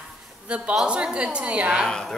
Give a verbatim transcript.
The balls oh. are good too, yeah. yeah